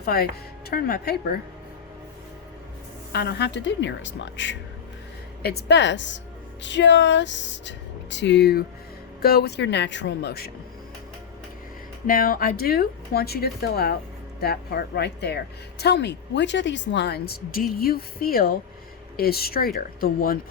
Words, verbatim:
If I turn my paper, I don't have to do near as much. It's best just to go with your natural motion. Now, I do want you to fill out that part right there. Tell me, which of these lines do you feel is straighter? The one